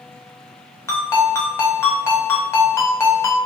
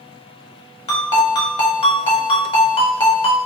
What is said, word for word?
(no speech)